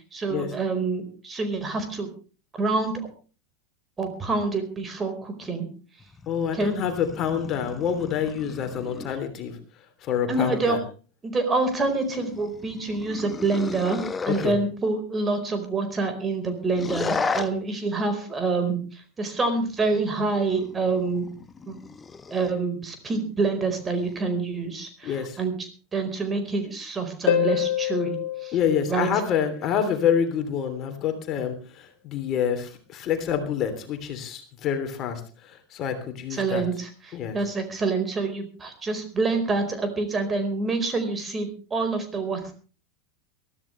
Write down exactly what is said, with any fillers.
So yes. um, so you have to ground or pound it before cooking. Oh, I okay? don't have a pounder. What would I use as an alternative for a pounder? The, the alternative would be to use a blender and okay. then put lots of water in the blender. Um, if you have, um, there's some very high um, um, speed blenders that you can use. Yes. And then to make it softer, less chewy. Yeah, yes. Right? I have a, I have a very good one. I've got um, the uh, FlexaBullet, which is very fast. So I could use excellent. that. Yes. That's excellent. So you just blend that a bit and then make sure you sieve all of the water